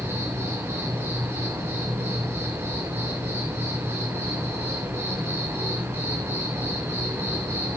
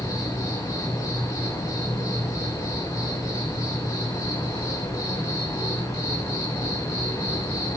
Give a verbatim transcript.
(no speech)